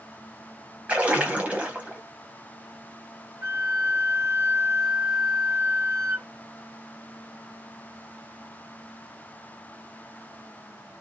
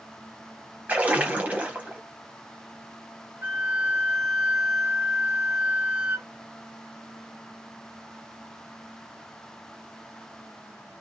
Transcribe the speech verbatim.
(no speech)